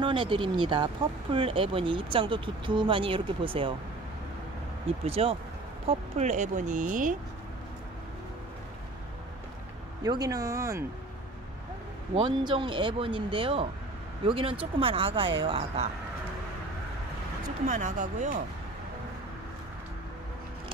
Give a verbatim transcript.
원에 드립니다. 퍼플 에보니 입장도 두툼하니 이렇게 보세요. 이쁘죠? 퍼플 에보니. 여기는 원종 에보니인데요. 여기는 조그만 아가예요. 아가. 조그만 아가고요.